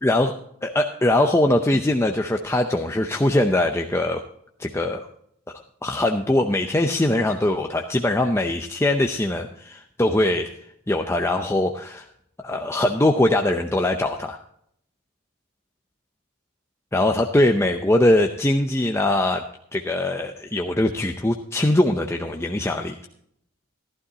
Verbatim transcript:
然呃呃然后呢，最近呢，就是他总是出现在这个这个呃很多每天新闻上都有他，基本上每天的新闻都会有他，然后呃很多国家的人都来找他，然后他对美国的经济呢，这个有这个举足轻重的这种影响力。